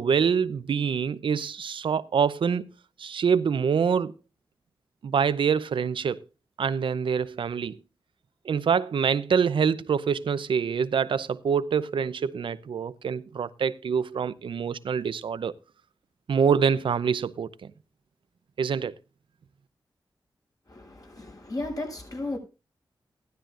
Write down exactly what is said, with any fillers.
well-being is so often shaped more by their friendship and then their family. In fact, mental health professionals say that a supportive friendship network can protect you from emotional disorder more than family support can, isn't it? Yeah, that's true.